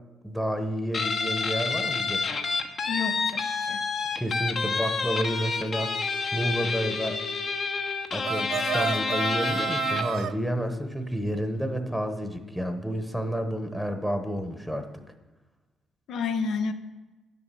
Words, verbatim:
daha iyi yiyebileceğin bir yer var mı? Yok tabii ki. Kesinlikle baklavayı mesela Muğla'da ya da İstanbul'da yiyebilir misin? Hayır, yiyemezsin çünkü yerinde ve tazecik. Yani bu insanlar bunun erbabı olmuş artık. Aynen.